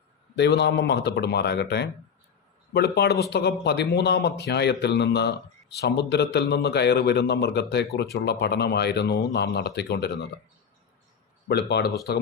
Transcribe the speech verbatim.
ദൈവനാമം മഹത്വപ്പെടുമാറാകട്ടെ. വെളിപ്പാട് പുസ്തകം പതിമൂന്നാം അധ്യായത്തിൽ നിന്ന് സമുദ്രത്തിൽ നിന്ന് കയറി വരുന്ന മൃഗത്തെക്കുറിച്ചുള്ള പഠനമായിരുന്നു നാം നടത്തിക്കൊണ്ടിരുന്നത്. വെളിപ്പാട് പുസ്തകം